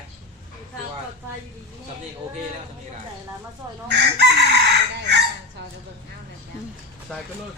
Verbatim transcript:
คือว่าสำเนียงโอเคแล้วสำเนียงอะไรมาซอยน้องได้ซอยกระเบื้องเอาเลยใส่กระโดด